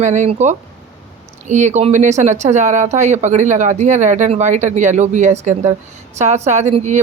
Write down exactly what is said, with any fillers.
मैंने इनको ये कॉम्बिनेशन अच्छा जा रहा था, ये पगड़ी लगा दी है, red and white and yellow भी है इसके अंदर। साथ साथ इनकी ये